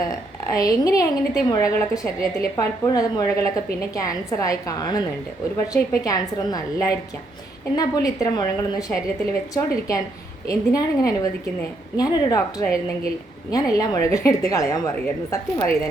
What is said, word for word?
എങ്ങനെയാണ് ഇങ്ങനത്തെ മുഴകളൊക്കെ ശരീരത്തിൽ? പലപ്പോഴും അത് മുഴകളൊക്കെ പിന്നെ ക്യാൻസറായി കാണുന്നുണ്ട്. ഒരു പക്ഷേ ഇപ്പോൾ ക്യാൻസറൊന്നും അല്ലായിരിക്കാം. എന്നാൽ പോലും ഇത്തരം മുഴകളൊന്നും ശരീരത്തിൽ വെച്ചോണ്ടിരിക്കാൻ എന്തിനാണ് ഇങ്ങനെ അനുവദിക്കുന്നത്? ഞാനൊരു ഡോക്ടറായിരുന്നെങ്കിൽ ഞാൻ എല്ലാ മുഴകളും എടുത്ത് കളയാൻ പറയുമായിരുന്നു, സത്യം പറയുന്നത്.